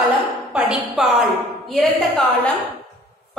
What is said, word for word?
காலம் படிப்பாள், இறந்த காலம்